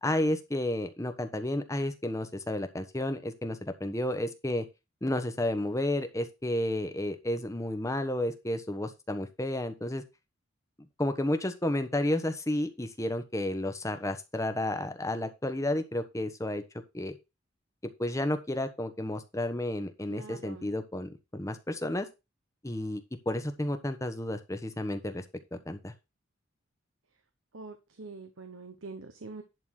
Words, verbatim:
Ay, es que no canta bien, ay, es que no se sabe la canción, es que no se la aprendió, es que no se sabe mover, es que, eh, es muy malo, es que su voz está muy fea. Entonces, como que muchos comentarios así hicieron que los arrastrara a a la actualidad, y creo que eso ha hecho que que, pues, ya no quiera como que mostrarme en en ese Claro. sentido con con más personas, y y por eso tengo tantas dudas precisamente respecto a cantar. Okey, bueno, entiendo. Sí,